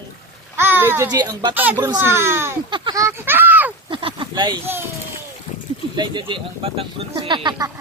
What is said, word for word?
Lay J J, ang batang bronze. Lay. Lay J J, ang batang bronze.